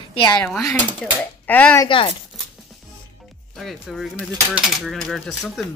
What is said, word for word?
Yeah, I don't want to do it. Oh my god. Okay, so we're gonna do first is we're gonna go to something